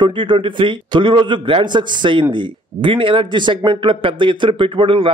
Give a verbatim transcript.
Twenty twenty three తొలి రోజు grand success అయింది. గ్రీన్ ఎనర్జీ సెగ్మెంట్ లో పెద్ద ఎత్తున పెట్టుబడులు